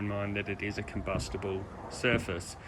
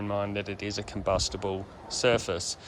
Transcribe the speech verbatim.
in mind that it is a combustible surface.